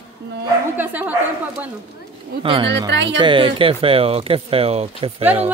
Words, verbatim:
No, nunca se va a tiempo, bueno. Usted ah, no le traía. Qué, qué feo, qué feo, qué feo. Pero